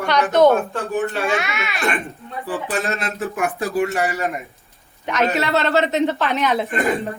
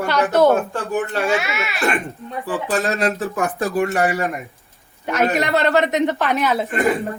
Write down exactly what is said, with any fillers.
खातो पास्ता गोड लागला पप्पाला नंतर पास्ता गोड लागला नाही ऐकल्या बरोबर त्यांचं पाणी आलं